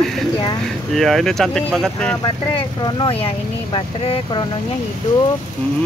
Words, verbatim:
Ya. Iya, ini cantik ini, banget nih. Uh, baterai krono ya, ini baterai krononya hidup. Hmm.